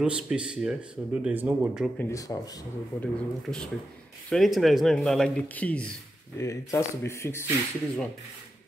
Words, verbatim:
wardrobe space here, so though there is no wardrobe in this house, but there is a wardrobe space. So anything that is not in there, like the keys, it has to be fixed. See, see this one,